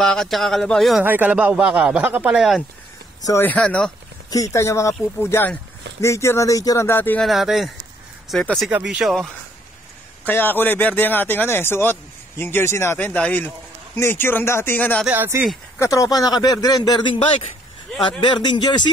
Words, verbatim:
Baka tsaka kalabaw. Yun, hay kalabaw, baka. Baka pala yan. So yan, no. Kita nyo mga pupo dyan. Nature na nature ang datingan natin. So ito si Kabisyo, oh. Kaya kulay berde ang ating ano eh, suot. Yung jersey natin dahil nature ang datingan natin. At si katropa nakaberde rin, berding bike. At berding jersey.